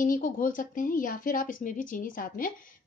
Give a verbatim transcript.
चीनी को घोल सकते हैं या फिर आप इसमें भी चीनी साथ में